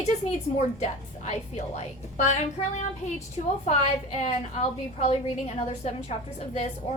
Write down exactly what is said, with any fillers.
It just needs more depth, I feel like. But I'm currently on page two oh five, and I'll be probably reading another seven chapters of this, or